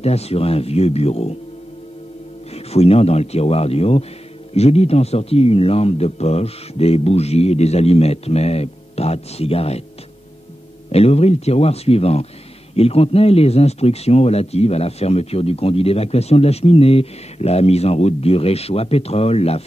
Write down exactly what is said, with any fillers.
sur un vieux bureau. Fouinant dans le tiroir du haut, Judith en sortit une lampe de poche, des bougies et des allumettes, mais pas de cigarettes. Elle ouvrit le tiroir suivant. Il contenait les instructions relatives à la fermeture du conduit d'évacuation de la cheminée, la mise en route du réchaud à pétrole, la